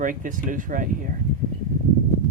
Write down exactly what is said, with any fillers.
break this loose right here.